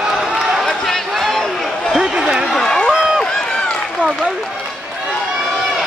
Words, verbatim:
Take his hands off. Oh! Come on, baby.